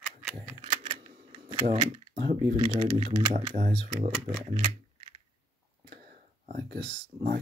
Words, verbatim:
Okay, so I hope you've enjoyed me coming back, guys, for a little bit, and I guess like